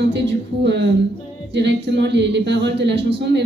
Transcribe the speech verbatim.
Du coup, euh, directement les, les paroles de la chanson, mais